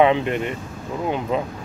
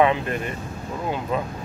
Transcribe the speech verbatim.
mbere urumva